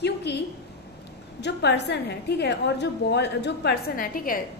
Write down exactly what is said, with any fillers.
क्योंकि जो पर्सन है, ठीक है, और जो बॉल जो पर्सन है, ठीक है,